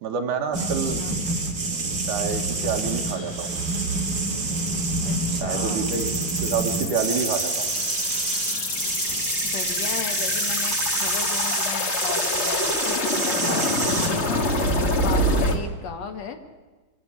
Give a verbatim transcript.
मतलब मैं ना आजकल चाय की प्याली भी खा जाता हूँ। चाय तो पीते ही, उसके साथ उसकी प्याली भी खा जाता हूँ। बढ़िया है। जैसे मैंने खबर सुनी, एक गाँव है